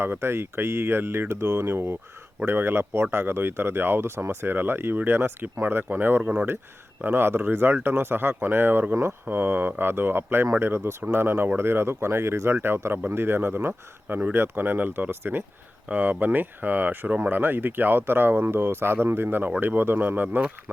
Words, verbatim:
ಆಗುತ್ತೆ. ಈ ಕೈಯಲ್ಲಿ ಹಿಡಿದು ನೀವು ಹೊಡೆಯುವಾಗೆಲ್ಲ ಪೋಟ್ ಆಗೋದು ಈ ಥರದ್ದು ಯಾವುದು ಸಮಸ್ಯೆ ಇರಲ್ಲ. ಈ ವಿಡಿಯೋನ ಸ್ಕಿಪ್ ಮಾಡದೆ ಕೊನೆವರೆಗೂ ನೋಡಿ. ನಾನು ಅದ್ರ ರಿಸಲ್ಟನ್ನು ಸಹ ಕೊನೆವರೆಗೂ ಅದು ಅಪ್ಲೈ ಮಾಡಿರೋದು ಸುಣ್ಣನ ನಾವು ಹೊಡೆದಿರೋದು ಕೊನೆಗೆ ರಿಸಲ್ಟ್ ಯಾವ ಥರ ಬಂದಿದೆ ಅನ್ನೋದನ್ನು ನಾನು ವಿಡಿಯೋದ ಕೊನೆಯಲ್ಲಿ ತೋರಿಸ್ತೀನಿ. ಬನ್ನಿ ಶುರು ಮಾಡೋಣ. ಇದಕ್ಕೆ ಯಾವ ಥರ ಒಂದು ಸಾಧನದಿಂದ ನಾವು ಹೊಡಿಬೋದು ಅನ್ನೋದನ್ನು